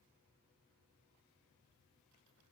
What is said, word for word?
(no speech)